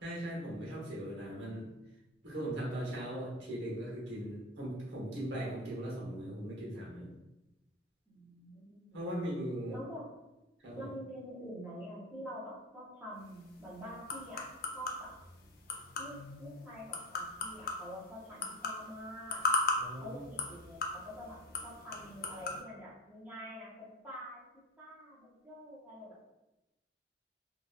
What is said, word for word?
ใช่ใช่ผมไม่ชอบเสียเวลามันคือผมทำตอนเช้าทีหนึ่งก็คือกินผมผมกินแปลกผมกินวันละสองมื้อผมไม่กินสามมื้ออืเพราะมว่าเมนูแล้วแบบครับผมเรามีเมนูอื่นไหมอ่ะที่เราแบบชอบทำเหมือนบางที่อ่ะชอบแบบลูกลูกชายของบางที่อ่ะเขาอะชอบทานพิซซ่ามากอ๋อเขายังเด็กอยู่เลยเขาก็จะแบบชอบทำเมนูอะไรที่มันแบบง่ายๆนะเฟรนช์ฟรายพิซซ่าเบอร์เกอร์อะไรแบบเนี้ย